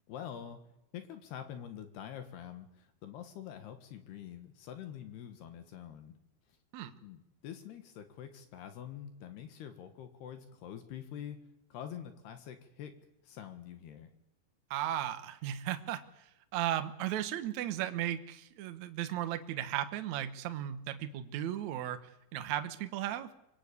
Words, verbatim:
Well, hiccups happen when the diaphragm, the muscle that helps you breathe, suddenly moves on its own. Hmm. This makes the quick spasm that makes your vocal cords close briefly, causing the classic hic sound you hear. Ah, yeah. Um, are there certain things that make uh, th- this more likely to happen, like something that people do or you know habits people have?